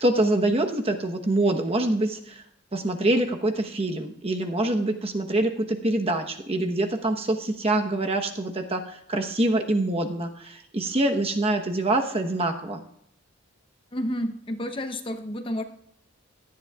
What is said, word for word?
кто-то задает вот эту вот моду, может быть, посмотрели какой-то фильм, или, может быть, посмотрели какую-то передачу, или где-то там в соцсетях говорят, что вот это красиво и модно, и все начинают одеваться одинаково. Мгм. И получается, что как будто можно